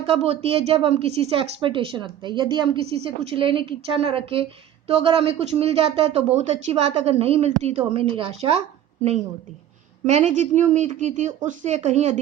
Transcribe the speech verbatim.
कब होती है? जब हम किसी से एक्सपेक्टेशन रखते हैं। यदि हम किसी से कुछ लेने की इच्छा न रखें तो अगर हमें कुछ मिल जाता है तो बहुत अच्छी बात, अगर नहीं मिलती तो हमें निराशा नहीं होती। मैंने जितनी उम्मीद की थी उससे कहीं अधिक